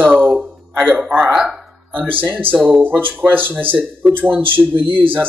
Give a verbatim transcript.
So I go, all right, understand. So what's your question? I said, which one should we use? I